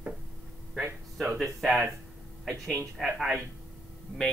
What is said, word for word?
Right? So this says I changed, I